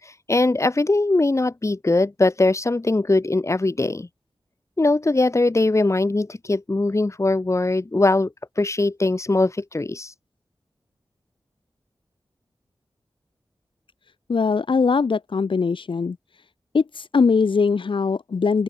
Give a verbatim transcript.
And every day may not be good, but there's something good in every day. You know, together they remind me to keep moving forward while appreciating small victories. Well, I love that combination. It's amazing how blending